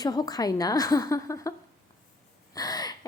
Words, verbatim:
সহ খাই না।